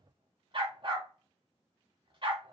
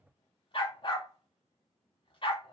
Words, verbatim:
(no speech)